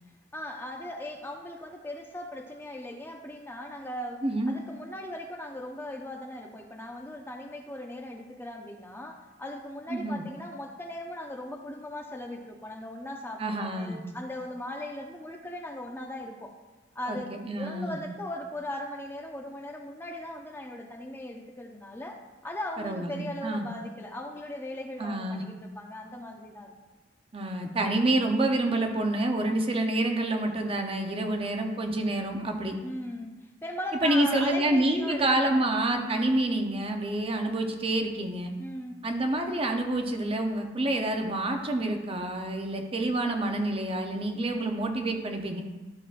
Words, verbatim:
ஆ அது எ அவங்களுக்கு வந்து பெருசா பிரச்சனையா இல்ல. ஏன் அப்டின்னா, நாங்க ம்ஹ்ம். அதுக்கு முன்னாடி வரைக்கும் நாங்க ரொம்ப இதுவா தானே இருப்போம். இப்ப நான் வந்து ஒரு தனிமைக்கு ஒரு நேரம் எடுத்துக்கிறேன் அப்டின்னா, அதுக்கு முன்னாடி ம்ஹ்ம். பார்த்தீங்கன்னா, மொத்த நேரமும் நாங்க ரொம்ப குடும்பமா செலவிட்டுருப்போம். நாங்க ஒண்ணா ஆஹா! சாப்பிடுறது, அந்த ஒரு மாலையிலருந்து முழுக்கவே நாங்க ஒண்ணா தான் இருப்போம். அது ஓகே. ஆ, ஆ. உறங்குவதற்கு ஒரு ஒரு அரை மணி நேரம், ஒரு மணி நேரம் முன்னாடி தான் வந்து நான் என்னோட தனிமைய எடுத்துக்கிறதுனால, அது அவங்களுக்கு பரவால்ல. பெரிய ஆ. அளவுல பாதிக்கல. அவங்களுடைய வேலைகள் அவங்க ஆ. பண்ணிக்கிட்டு இருப்பாங்க. அந்த மாதிரி தான் இருக்கும். ஆ தனிமைய ரொம்ப விரும்பல பொண்ணு. ஒரு சில நேரங்கள்ல மட்டும் தானே. இரவு நேரம், கொஞ்ச நேரம் அப்டி. ம். பெரும்பாலும் இப்ப நீங்க நான் சொல்லுங்க, நீண்ட அலைபேசியோட காலமா தனிமைய நீங்க அப்டியே அனுபவிச்சுட்டே இருக்கீங்க. ம். அந்த மாதிரி அனுபவிச்சதுல உங்களுக்குள்ள ஏதாவது மாற்றம் இருக்கா? இல்ல தெளிவான மனநிலையா? இல்ல நீங்களே உங்கள மோட்டிவேட் பண்ணிப்பீங்க